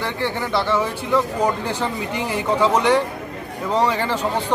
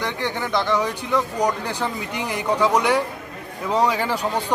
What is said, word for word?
এখানে ডাকা হয়েছিল কোঅর্ডিনেশন মিটিং এই কথা বলে, এবং এখানে সমস্ত